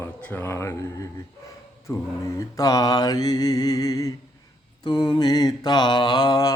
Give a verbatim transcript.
চাই তুমি তাই তুমি তাই